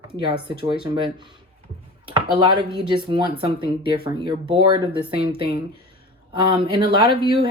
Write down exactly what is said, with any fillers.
y'all's situation, but a lot of you just want something different. You're bored of the same thing. Um, and a lot of you